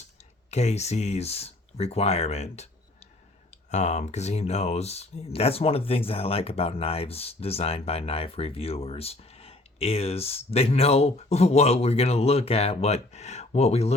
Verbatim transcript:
Casey's requirement. Um, because he knows, that's one of the things that I like about knives designed by knife reviewers, is they know what we're going to look at, what what we look